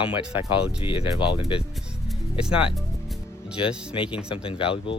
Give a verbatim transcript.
how much psychology is involved in business. It's not just making something valuable,